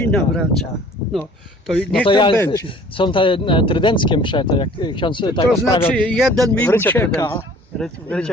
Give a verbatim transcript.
I nawraca. No, to niech no to tam ja, będzie. Są te trydenckie msze, to jak ksiądz tak To znaczy jeden mi ucieka.